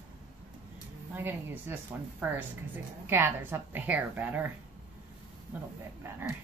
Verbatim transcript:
I'm going to use this one first because it gathers up the hair better. A little bit better.